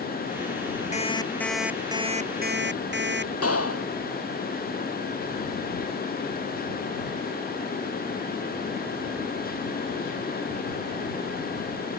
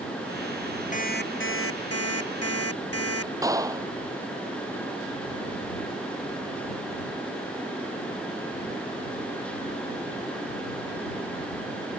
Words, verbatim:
(no speech)